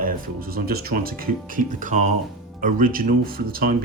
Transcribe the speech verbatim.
air filters. I'm just trying to keep the car original for the time being.